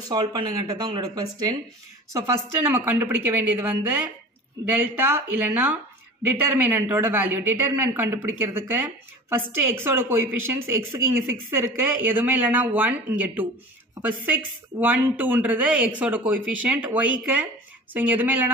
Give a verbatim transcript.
Solve பண்ணுங்கன்றது தான் உங்களோட question. So first நம்ம கண்டுபிடிக்க வேண்டியது வந்து டெல்டா இல்லைன்னா டிட்டர்மினன்ட்டோட வேல்யூ. டிட்டர்மினன்ட் கண்டுபிடிக்கிறதுக்கு ஃபஸ்ட்டு எக்ஸோட கோஎஃபிஷியன்ட்ஸ், எக்ஸுக்கு இங்கே சிக்ஸ் இருக்குது, எதுவுமே இல்லைன்னா ஒன், இங்கே டூ. அப்போ சிக்ஸ் ஒன் டூன்றது எக்ஸோட கோஎஃபிஷியன்ட். ஒய்க்கு ஸோ இங்கே எதுவுமே இல்லைன்னா